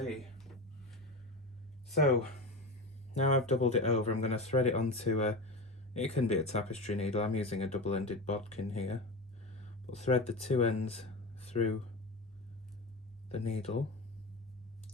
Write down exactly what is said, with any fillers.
Okay. So now I've doubled it over, I'm going to thread it onto a, it can be a tapestry needle, I'm using a double-ended bodkin here. I'll thread the two ends through the needle.